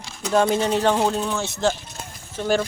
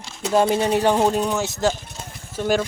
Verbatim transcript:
Dami na nilang huling mga isda. So meron